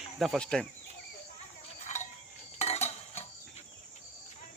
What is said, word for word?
இதான் first time.